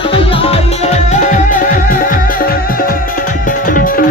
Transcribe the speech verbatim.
(no speech)